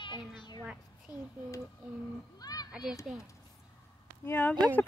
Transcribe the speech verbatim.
and I watch T V and I just dance. Yeah, that's and a